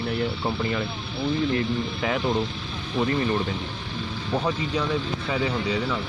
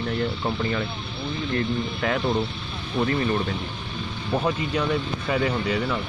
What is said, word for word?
Company वाले tyre तोड़ो ਉਹਦੀ ਵੀ ਲੋੜ ਪੈਂਦੀ। ਬਹੁਤ ਚੀਜ਼ਾਂ ਦੇ ਫਾਇਦੇ ਹੁੰਦੇ ਇਹਦੇ ਨਾਲ।